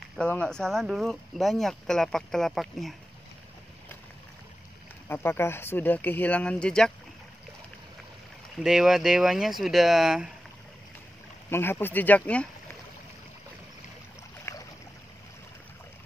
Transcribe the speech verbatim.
Kalau nggak salah dulu banyak telapak-telapaknya. Apakah sudah kehilangan jejak? Dewa-dewanya sudah menghapus jejaknya?